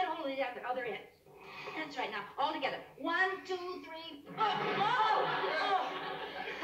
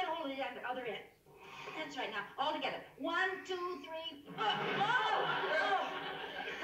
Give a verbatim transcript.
Only at the other end. That's right. Now, all together. One, two, three. Oh! Oh! Oh!